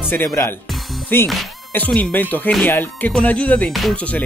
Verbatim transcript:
cerebral. Think es un invento genial que con ayuda de impulsos electromagnéticos